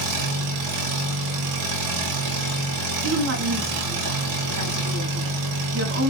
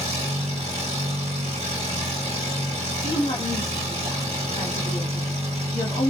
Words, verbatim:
You don't want me to do that. You have only